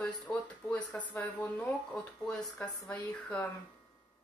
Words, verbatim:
То есть от поиска своего ног, от поиска своих